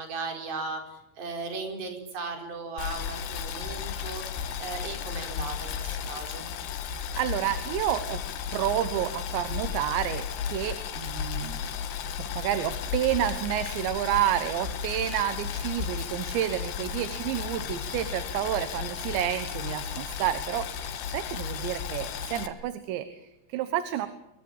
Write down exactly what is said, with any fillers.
magari a, ehm, reindirizzarlo a un attimo unico, ehm, e com'è andata in questo caso? Allora, io, uhm, provo a far notare che, mhmm, cioè magari ho appena smesso di lavorare, ho appena deciso di concedermi quei dieci minuti, se per favore fanno silenzio mi lasciano stare, però sai cosa vuol dire? Che sembra quasi che che lo facciano